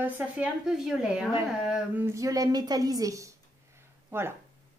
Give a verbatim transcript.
Ça fait un peu violet, hein, ouais. euh, violet métallisé. Voilà.